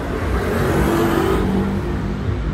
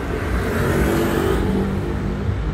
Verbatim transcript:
(no speech)